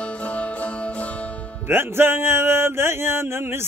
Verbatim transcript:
Ben sana verdiğim